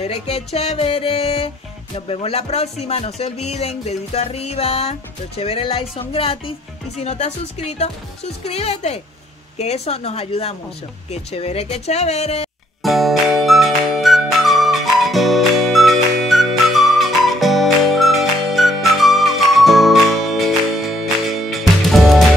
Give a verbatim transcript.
¡Qué chévere! Nos vemos la próxima. No se olviden, dedito arriba. Los chéveres likes son gratis. Y si no te has suscrito, suscríbete. Que eso nos ayuda mucho. ¡Qué chévere, qué chévere!